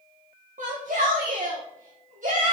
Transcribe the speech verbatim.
I'll kill you! Get out!